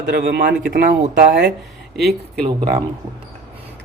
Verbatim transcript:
द्रव्यमान कितना होता है, एक किलोग्राम होता है।